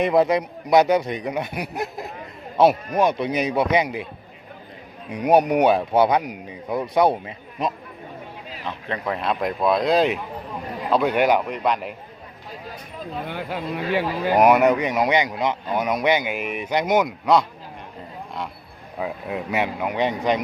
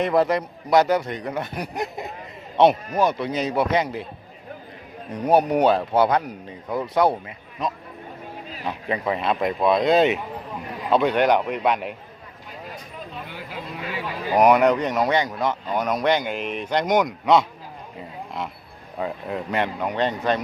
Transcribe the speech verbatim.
ว่าแต่มาแต่ถือกันนะเอ้าง้อตัวใหญ่บ่แพงดิง้อมัวพอพันนี่เขาเศร้าไหมเนาะเอาจังคอยหาไปพอเอ้ยเอาไปเคยเราไปบ้านไหนอ๋อนาเวียงน้องแว้งคุณเนาะอ๋อน้องแว้งไอ้ไซมุนเนาะอ่าเออแม่นน้องแว้งไซ